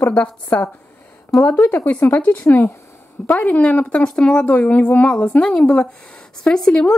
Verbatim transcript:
продавца. Молодой такой симпатичный парень, наверное, потому что молодой, у него мало знаний было. Спросили,